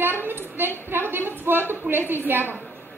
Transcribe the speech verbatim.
Вярваме, че студентите трябва да имат своето поле за изява.